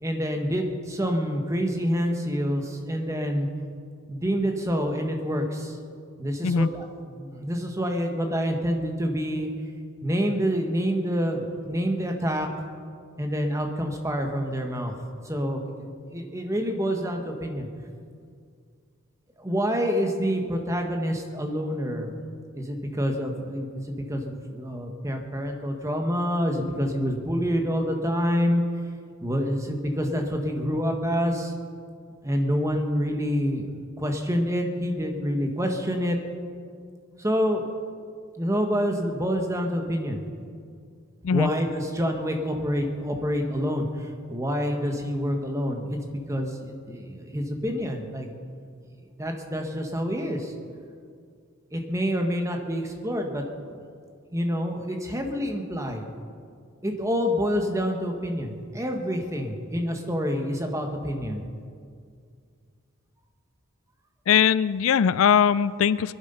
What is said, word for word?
and then did some crazy hand seals, and then deemed it so, and it works. This is what Mm-hmm. this is why what I intended to be. Name the name the name the attack, and then out comes fire from their mouth. So it, it really boils down to opinion. Why is the protagonist a loner? Is it because of is it because of uh, par- parental trauma? Is it because he was bullied all the time? What is it because that's what he grew up as, and no one really questioned it? He didn't really question it. So it all boils, boils down to opinion. Mm-hmm. Why does John Wick operate operate alone? Why does he work alone? It's because his opinion, like that's that's just how he is. It may or may not be explored, but you know, it's heavily implied. It all boils down to opinion. Everything in a story is about opinion. And yeah, um, thank you